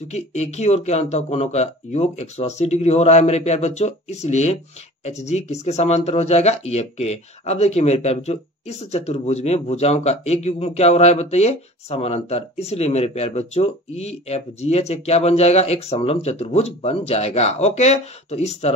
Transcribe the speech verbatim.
क्योंकि एक ही ओर के अंतःकोणों का योग एक सौ अस्सी डिग्री हो रहा है मेरे प्यारे बच्चों, इसलिए एच जी किसके समांतर हो जाएगा, ई एफ के। अब देखिए मेरे प्यारे बच्चों, इस चतुर्भुज में भुजाओं का एक युग्म क्या हो रहा है बताइए, समानांतर, इसलिए मेरे प्यारे बच्चों ई एफ जी एच एक क्या बन जाएगा, एक समलंब चतुर्भुज बन जाएगा। ओके, तो इस तरह